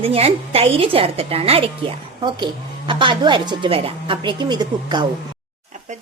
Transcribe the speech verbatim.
ഇത് ഞാൻ തൈര് ചേർത്തിട്ടാണ് അരയ്ക്കുക. ഓക്കെ, അപ്പൊ അതും അരച്ചിട്ട് വരാം. അപ്പോഴേക്കും ഇത് കുക്കാവും. അപ്പൊ